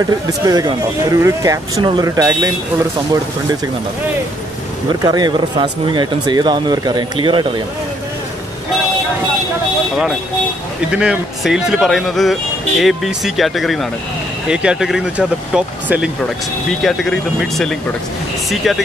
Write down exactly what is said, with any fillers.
Display ചെയ്തേക്കുന്നുണ്ടോ ഒരു ഒരു ക്യാപ്ഷനുള്ളൊരു tag line ഉള്ളൊരു സംഭവം എടുത്ത് ഫ്രണ്ട് വെച്ചേക്കുന്നുണ്ടോ? ഇവർക്കറിയാം ഇവരുടെ ഫാസ്റ്റ് മൂവിങ് ഐറ്റംസ് ഏതാണെന്ന് ഇവർക്കറിയാം, ക്ലിയർ ആയിട്ട് അറിയാം. അതാണ് ഇതിന് സെയിൽസിൽ പറയുന്നത് എ ബി സി കാറ്റഗറി എന്നാണ്. എ കാറ്റഗറി എന്ന് വെച്ചാൽ the top selling products, B category the mid selling products, C category